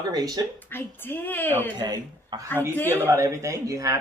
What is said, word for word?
inauguration. I did. Okay. How I do you did. feel about everything? You happy?